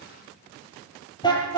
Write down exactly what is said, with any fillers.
(no speech)